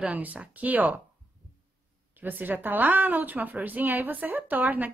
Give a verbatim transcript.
Isso aqui, ó, que você já tá lá na última florzinha, aí você retorna